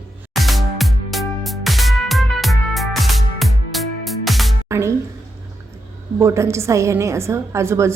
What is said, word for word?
आणि बोटांच्या साहाय्याने असं आजूबाजू